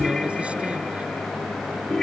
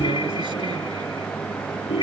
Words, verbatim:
Assistant